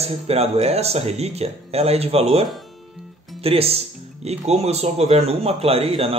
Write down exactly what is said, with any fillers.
recuperado essa relíquia, ela é de valor três. E como eu só governo uma clareira na